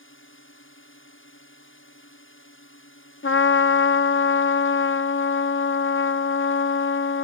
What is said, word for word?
(no speech)